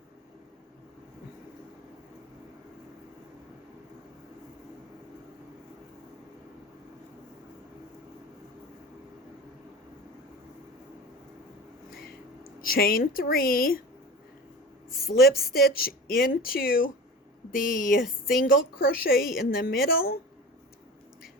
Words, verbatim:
Chain three, slip stitch into the single crochet in the middle,